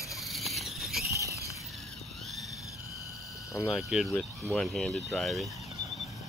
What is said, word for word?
I'm not good with one-handed driving.